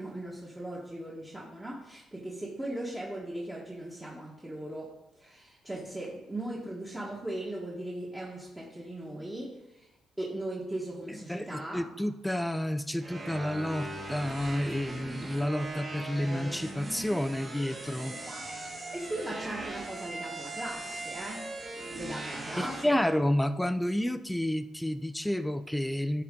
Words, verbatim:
fenomeno sociologico, diciamo, no? Perché se quello c'è vuol dire che oggi non siamo anche loro, cioè se noi produciamo quello vuol dire che è uno specchio di noi, e noi inteso come società. C'è tutta, c'è tutta la lotta, la lotta per l'emancipazione dietro. E sì, ma c'è anche una cosa legata alla classe, eh? Legata alla classe. È chiaro, ma quando io ti, ti dicevo che il,